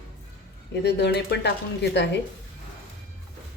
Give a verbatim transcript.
इथे धणे पण टाकून घेत आहे.